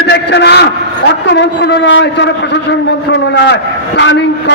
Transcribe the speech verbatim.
দেখছে না অর্থ মন্ত্রণালয়, জনপ্রশাসন মন্ত্রণালয়, প্ল্যানিং